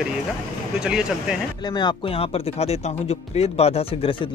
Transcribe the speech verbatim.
करिएगा। तो चलिए चलते हैं। पहले मैं आपको यहाँ पर दिखा देता हूँ जो प्रेत बाधा से ग्रसित